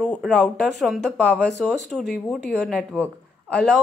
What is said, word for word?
router from the power source to reboot your network. Allow